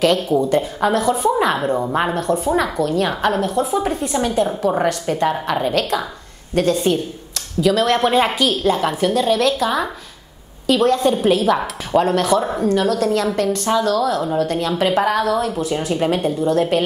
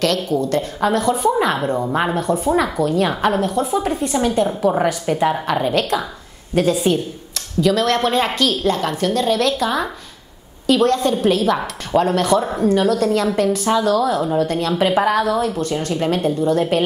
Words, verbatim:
qué cutre. A lo mejor fue una broma, a lo mejor fue una coña, a lo mejor fue precisamente por respetar a Rebeca. De decir, yo me voy a poner aquí la canción de Rebeca y voy a hacer playback. O a lo mejor no lo tenían pensado o no lo tenían preparado y pusieron simplemente el duro de pelo